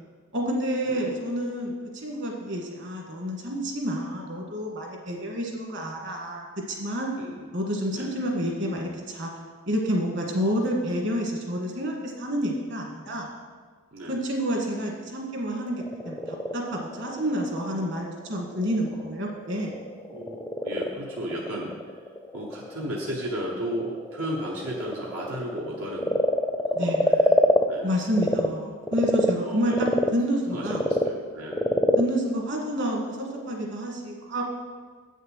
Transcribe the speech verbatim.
어 근데 저는 그 친구가 그게 이제 "아 너는 참지 마. 너도 많이 배려해 주는 거 알아. 그치만 네. 너도 좀 참지 말고 얘기해 봐." 이렇게 자 이렇게 뭔가 저를 배려해서 저를 생각해서 하는 얘기가 아니라 그 네. 친구가 제가 이렇게 참기만 하는 게 그냥 답답하고 짜증 나서 하는 말투처럼 들리는 거예요 그게. 어 예 그렇죠. 약간 어 같은 메시지라도 표현 방식에 따라서 아 다르고 어 다른 네. 네. 맞습니다. 그래서 제가 그 말 딱 듣는 순간 말씀하세요. 네. 듣는 순간 화도 나고 섭섭하기도 하시 하고